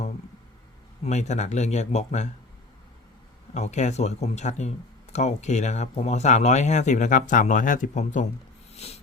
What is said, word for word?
ไม่ถนัดเรื่องแยกบล็อกนะเอาแค่สวยคมชัดนี่ก็โอเคนะครับผมเอาสามร้อยห้าสิบนะครับสามร้อยห้าสิบพร้อมส่ง